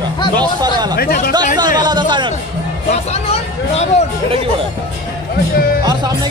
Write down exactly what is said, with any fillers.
দশ সাল वाला দশ সাল वाला দশ আনন দশ আনন রাবণ এটা কি বলে আর সামনে